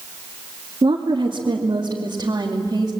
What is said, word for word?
Lockhart had spent most of his time in Paisley.